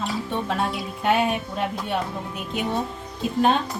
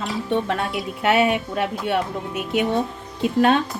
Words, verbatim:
हम तो बना के दिखाया है, पूरा वीडियो आप लोग देखे हो। कितना